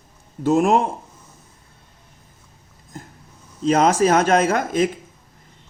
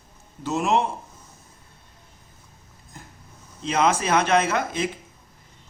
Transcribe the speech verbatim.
दोनों यहाँ से यहाँ जाएगा, एक